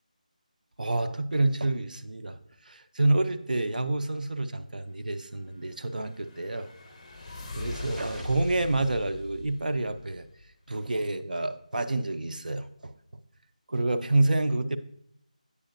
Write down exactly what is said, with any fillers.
아, 특별한 추억이 있습니다. 저는 어릴 때 야구 선수로 잠깐 일했었는데 초등학교 때요. 그래서 아, 공에 맞아가지고 이빨이 앞에 두 개가 빠진 적이 있어요. 그리고 평생 그때